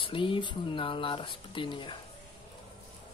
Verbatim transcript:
sleeve nalar seperti ini ya.